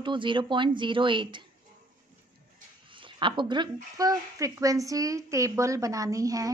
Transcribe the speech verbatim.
To zero point zero eight. आपको group frequency table बनानी है